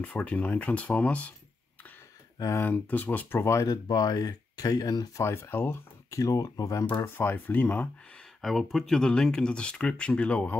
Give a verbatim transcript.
forty-nine transformers, and this was provided by K N five L, Kilo November five Lima. I will put you the link in the description below.